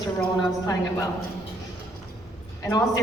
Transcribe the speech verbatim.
a role and I was playing it well. In all